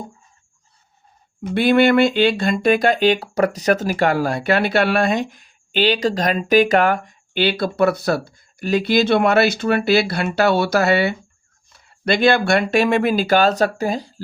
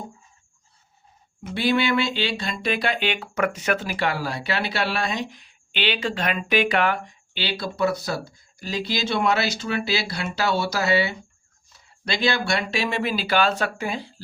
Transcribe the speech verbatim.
B में हमें एक घंटे का एक प्रतिशत निकालना है। क्या निकालना है? एक घंटे का एक प्रतिशत। लिखिए जो हमारा स्टूडेंट एक घंटा होता है, देखिए आप घंटे में भी निकाल सकते हैं